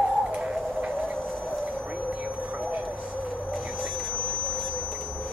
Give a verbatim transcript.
(no speech)